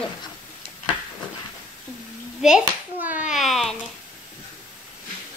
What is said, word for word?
This one.